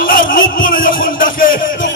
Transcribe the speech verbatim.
আল্লাহর রূপ বলে যখন ডাকে